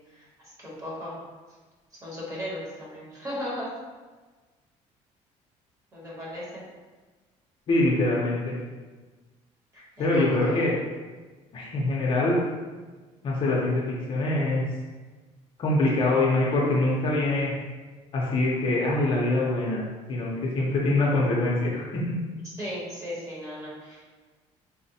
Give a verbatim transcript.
Así que un poco son superhéroes también. ¿No te parece? Es Pero oye, pero es como, que en general, no sé, la ciencia ficción es complicado y no es porque nunca viene así de que, ay, la vida es buena, sino que siempre tiene una consecuencia. sí, sí, sí, no, no.